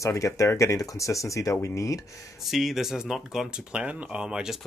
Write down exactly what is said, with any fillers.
starting to get there, getting the consistency that we need. See, this has not gone to plan. Um, I just put